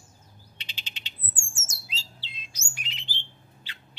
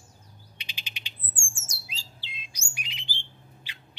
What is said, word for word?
(no speech)